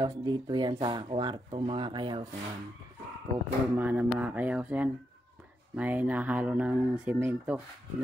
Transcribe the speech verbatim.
Dito yan sa kwarto mga kayawsan. Pupulma na mga kayawsan. May nahalo ng simento.